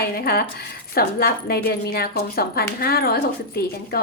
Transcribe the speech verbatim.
นะคะสำหรับในเดือนมีนาคมสองพันห้าร้อยหกสิบสี่กันก่อน